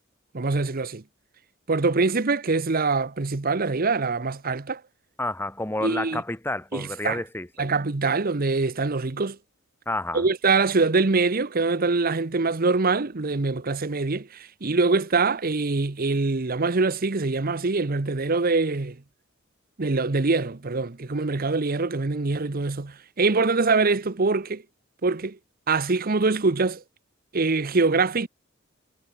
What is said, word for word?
vamos a decirlo así. Puerto Príncipe, que es la principal de arriba, la más alta, Ajá, como la y capital, podría está decirse. la capital, donde están los ricos. Luego Ajá, está la ciudad del medio, que es donde está la gente más normal, de me- clase media. Y luego está eh, el, vamos a decirlo así, que se llama así, el vertedero de, del, del hierro, perdón, que es como el mercado del hierro, que venden hierro y todo eso. Es importante saber esto porque, porque así como tú escuchas, eh, geográficamente